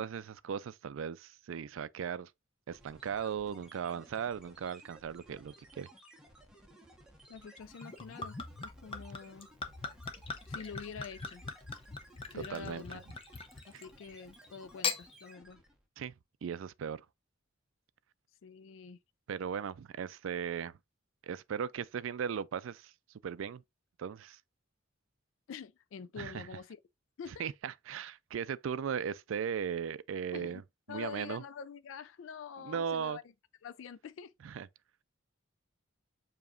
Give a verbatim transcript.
todas esas cosas, tal vez sí, se va a quedar estancado, nunca va a avanzar, nunca va a alcanzar lo que, lo que quiere. La frustración más que nada, como si lo hubiera hecho. Si Totalmente. Hubiera Así que todo cuenta, la verdad. Sí, y eso es peor. Sí. Pero bueno, este, espero que este fin de lo pases súper bien, entonces. En turno, como si. Sí, que ese turno esté eh, muy no ameno. Diga, no, diga. No, no. Se me va a ir paciente.